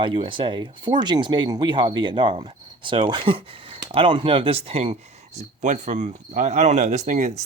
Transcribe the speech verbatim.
U S A. Forging's made in Weha, Vietnam. So I don't know if this thing went from, I, I don't know, this thing is